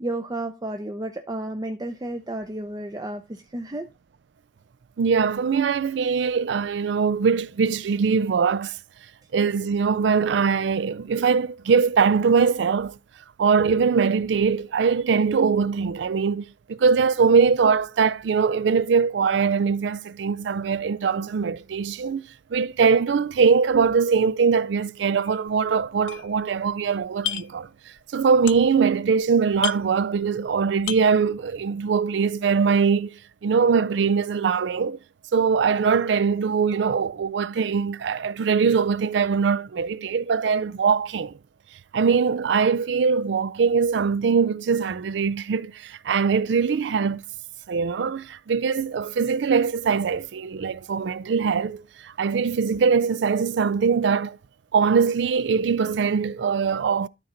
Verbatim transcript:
yoga for your uh, mental health or your uh, physical health? Yeah, for me, I feel uh, you know which which really works is, you know when I if I give time to myself or even meditate, I tend to overthink. I mean, because there are so many thoughts that, you know even if we are quiet and if we are sitting somewhere in terms of meditation, we tend to think about the same thing that we are scared of, or what what whatever we are overthink on. So for me, meditation will not work because already I'm into a place where my you know my brain is alarming. So I do not tend to, you know o- overthink. Uh, to reduce overthink, I would not meditate. But then walking, I mean, I feel walking is something which is underrated and it really helps, you know, because uh, physical exercise, I feel like for mental health, I feel physical exercise is something that honestly eighty percent uh, of